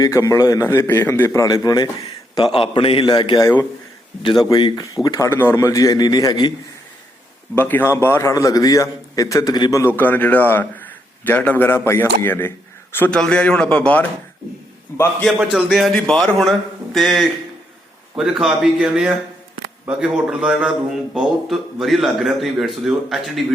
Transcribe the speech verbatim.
ਇਹ ਕੰਬਲ ਇਹਨਾਂ ਦੇ ਪਏ ਹੁੰਦੇ ਪੁਰਾਣੇ ਪੁਰਾਣੇ ਤਾਂ ਆਪਣੇ ਹੀ ਲੈ ਕੇ ਆਇਓ ਜਿਹਦਾ ਕੋਈ, ਕਿਉਂਕਿ ਠੰਡ ਨੋਰਮਲ ਜੀ ਇੰਨੀ ਨਹੀਂ ਹੈਗੀ। ਬਾਕੀ ਹਾਂ ਬਾਹਰ ਠੰਡ ਲੱਗਦੀ ਆ, ਇੱਥੇ ਤਕਰੀਬਨ ਲੋਕਾਂ ਨੇ ਜਿਹੜਾ ਜੈਕਟਾਂ ਵਗੈਰਾ ਪਾਈਆਂ ਹੋਈਆਂ ਨੇ। ਸੋ ਚੱਲਦੇ ਆ ਜੀ ਹੁਣ ਆਪਾਂ ਬਾਹਰ। ਬਾਕੀ ਆਪਾਂ ਚੱਲਦੇ ਆ ਜੀ ਬਾਹਰ ਹੁਣ ਤੇ ਕੁਝ ਖਾ ਪੀ ਕੇ ਆਉਂਦੇ ਆ। ਬਾਕੀ ਹੋਟਲ ਦਾ ਜਿਹੜਾ ਰੂਮ ਬਹੁਤ ਵਧੀਆ ਲੱਗ ਰਿਹਾ, ਤੁਸੀਂ ਵੇਖ ਸਕਦੇ ਹੋ। H D